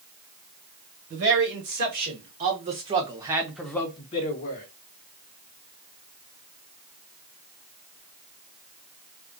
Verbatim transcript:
The very inception of the struggle had provoked bitter words.